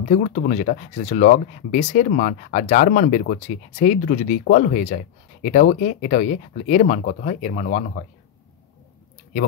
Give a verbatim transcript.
সবথেকে গুরুত্বপূর্ণ যেটা সেটা হচ্ছে লগ বেসের মান আর যার মান বের করছি সেই দুটো যদি ইকুয়াল হয়ে যায়, এটাও এ এটাও এ, তাহলে এর মান কত হয়? এর মান ওয়ান হয়। এবং